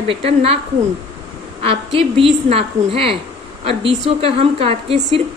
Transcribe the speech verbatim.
बेटा नाखून, आपके बीस नाखून हैं और बीसों का हम काट के सिर्फ